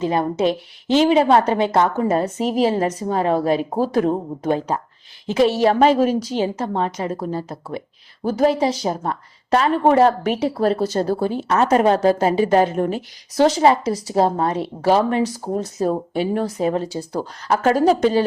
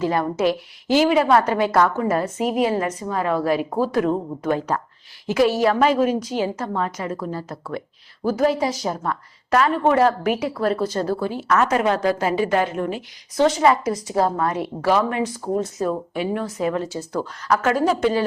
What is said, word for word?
ఇలా ఉంటే ఈవిడ మాత్రమే కాకుండా సివిఎల్ నరసింహారావు గారి కూతురు ఉద్వైత. ఇక ఈ అమ్మాయి గురించి ఎంత మాట్లాడుకున్నా తక్కువే. ఉద్వైత శర్మ తాను కూడా బీటెక్ వరకు చదువుకొని ఆ తర్వాత తండ్రి దారిలోనే సోషల్ యాక్టివిస్ట్ గా మారి గవర్నమెంట్ స్కూల్స్ ఎన్నో సేవలు చేస్తూ అక్కడున్న పిల్లలు